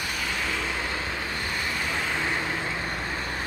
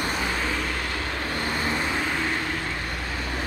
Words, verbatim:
(no speech)